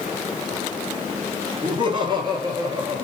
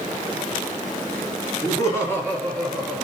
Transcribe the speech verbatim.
(no speech)